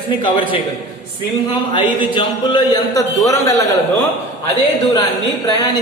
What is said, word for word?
ని కవర్ చేయగలదు. సింహం ఐదు జంపుల్లో ఎంత దూరం వెళ్ళగలదో అదే దూరాన్ని ప్రయాణి